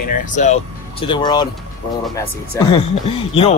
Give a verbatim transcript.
So to the world, we're a little messy. So you know.